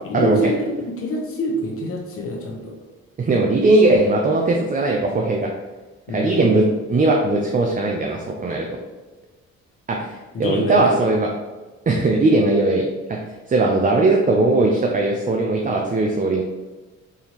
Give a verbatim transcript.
あ、でもせ、偵察強く偵察強いよ、ちゃんと。でもリーデン以外にまともな偵察がないのか、歩兵が。リーデンに枠ぶち込むしかないんだよな、そう考えると。あ、でもいたわ、そういえば。リーデンがいよいよ、あ、そういえばあの ダブリューゼットごーごーいち とかいう総理もいたわ、強い総理。